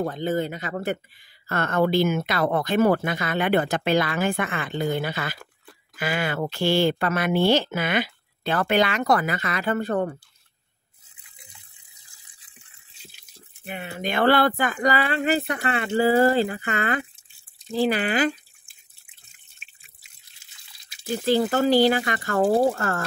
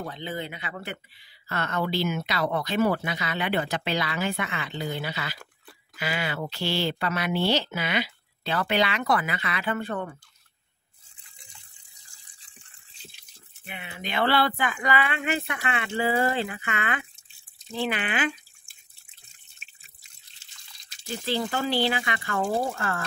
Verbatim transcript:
สวนเลยนะคะผมจะเอาดินเก่าออกให้หมดนะคะแล้วเดี๋ยวจะไปล้างให้สะอาดเลยนะคะอ่าโอเคประมาณนี้นะเดี๋ยวเอาไปล้างก่อนนะคะท่านผู้ชมอ่าเดี๋ยวเราจะล้างให้สะอาดเลยนะคะนี่นะจริงๆต้นนี้นะคะเขาเอ่อ